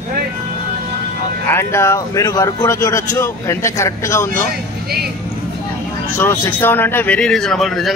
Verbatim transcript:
And మీరు work కూడా చూడొచ్చు ఎంత కరెక్ట్ గా ఉందో. సో సిక్స్ థౌసండ్ అంటే వెరీ రీజనబుల్ నిజంగా.